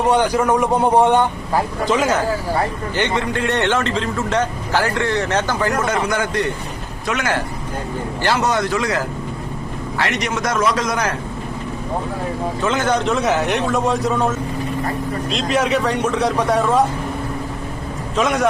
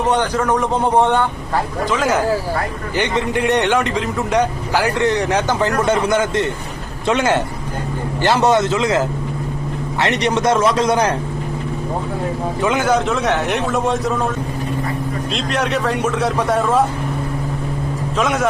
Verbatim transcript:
போதா சிறுவன் உள்ள போமா போதா சொல்லுங்க. ஏக்கு பெருமிட்டு கிடையாது, எல்லா வண்டி பெருமிட்டு உண்ட. கலெக்டர் நேரத்தான் ஃபைன் போட்டாரு முந்தானத்து. சொல்லுங்க ஏன் போகாது சொல்லுங்க. ஐநூத்தி எண்பத்தாறு லோக்கல் தானே. சொல்லுங்க சார் சொல்லுங்க. ஏக்கு உள்ள போதா சிறுவன் டிபிஆருக்கே ஃபைன் போட்டிருக்காரு பத்தாயிரம் ரூபா. சொல்லுங்க சார்.